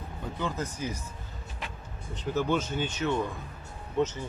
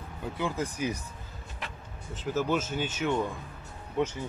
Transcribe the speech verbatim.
Потертость есть. В общем, это больше ничего. Больше ничего.